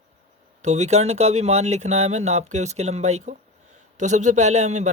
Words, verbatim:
तो विकर्ण का भी मान लिखना है हमें नाप के उसकी लंबाई को। तो सबसे पहले हमें